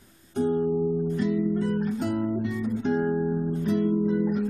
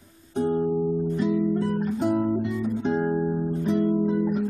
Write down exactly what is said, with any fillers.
(no speech)